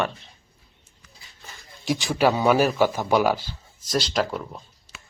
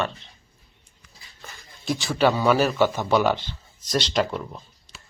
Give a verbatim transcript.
কিছুটা মনের কথা বলার চেষ্টা করব।